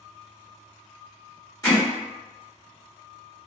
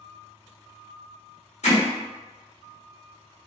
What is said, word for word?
(no speech)